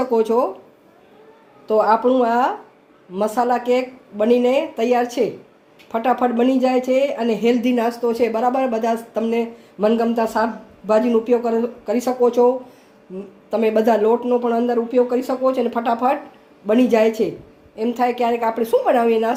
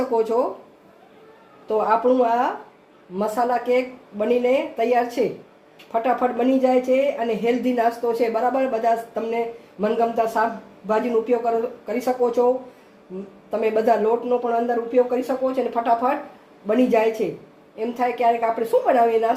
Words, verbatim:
શકો છો તો આપણું આ મસાલા કેક બનીને તૈયાર છે. ફટાફટ બની જાય છે અને હેલ્ધી નાસ્તો છે. બરાબર, બધા તમને મનગમતા શાકભાજીનો ઉપયોગ કરી શકો છો. તમે બધા લોટનો પણ અંદર ઉપયોગ કરી શકો છો અને ફટાફટ બની જાય છે. એમ થાય ક્યારેક આપણે શું બનાવીએ નાસ્તો